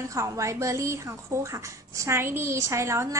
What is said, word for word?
ของไวท์เบอร์รี่ทั้งคู่ค่ะใช้ดีใช้แล้ว